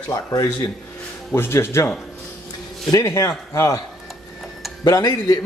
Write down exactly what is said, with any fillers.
like crazy and was just junk. But anyhow, uh, but I needed it.